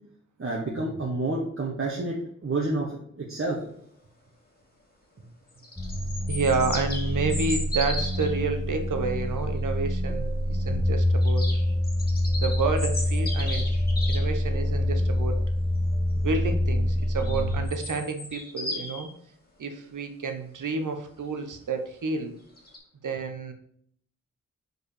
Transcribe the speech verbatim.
uh, become a more compassionate version of itself. Yeah, and maybe that's the real takeaway, you know, innovation isn't just about the world and feel, I mean, innovation isn't just about building things, it's about understanding people, you know. If we can dream of tools that heal, then